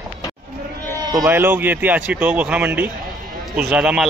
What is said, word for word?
तो भाई लोग ये थी आज की टोक बखरा मंडी, कुछ ज़्यादा माल